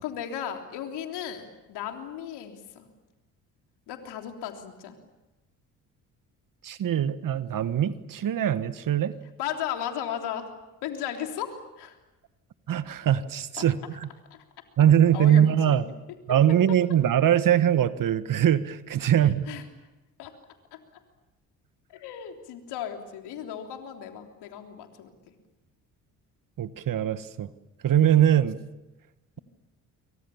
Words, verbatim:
그럼 내가 여기는 남미에 있어. 나 다 줬다 진짜. 칠레, 아, 남미? 칠레 아니야, 칠레? 맞아 맞아 맞아. 왠지 알겠어? 아, 진짜. 나는 어이없지. 그냥 남미인 나라를 생각한 것 같아. 그, 그냥, 진짜 어이없지. 이제 너가 한번 내봐. 내가 한번 맞춰볼게. 오케이, 알았어. 그러면은,